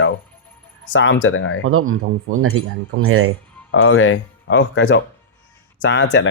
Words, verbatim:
有三隻定係？好多唔同款嘅鐵人，恭喜你。OK，好，繼續揸一隻。